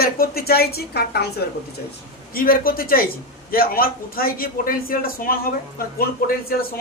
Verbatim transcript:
বের করতে চাইছি, কার টার্মসে বের করতে চাইছি, কি বের করতে চাইছি যে আমার কোথায় গিয়ে পোটেনশিয়ালটা সমান হবে, কোন পোটেনশিয়াল সমান